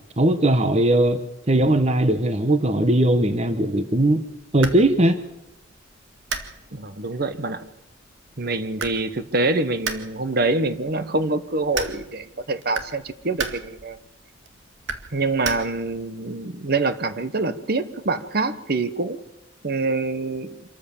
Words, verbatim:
Không có cơ hội ờ, theo dõi online được, hay là không có cơ hội đi vô miền Nam được thì cũng hơi tiếc ha. Vâng, đúng vậy bạn ạ. Mình thì thực tế thì mình hôm đấy mình cũng đã không có cơ hội để có thể vào xem trực tiếp được tình hình, nhưng mà ừm, nên là cảm thấy rất là tiếc. Các bạn khác thì cũng ừm,